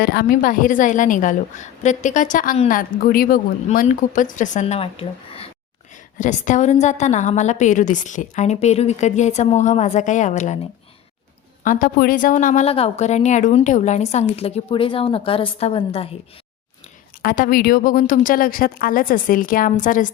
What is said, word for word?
तर आम्ही बाहेर जायला निघालो. प्रत्येकाच्या अंगणात गुढी बघून मन खूपच प्रसन्न वाटलं. रस्त्यावरून जाताना आम्हाला पेरू दिसले आणि पेरू विकत घ्यायचा मोह माझा काही आवरला नाही. आता पुढे जाऊन आम्हाला गावकऱ्यांनी अडवून ठेवलं आणि सांगितलं की पुढे जाऊ नका, रस्ता बंद आहे. आता व्हिडिओ बघून तुमच्या लक्षात आलंच असेल की आमचा रस्ता